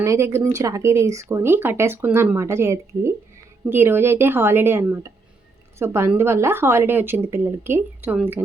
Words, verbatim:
అన్నయ్య దగ్గర నుంచి రాఖీ తీసుకొని కట్టేసుకుందాం అనమాట చేతికి. ఇంక ఈరోజు అయితే హాలిడే అనమాట. సో బంద్ వల్ల హాలిడే వచ్చింది పిల్లలకి. సో అందుకని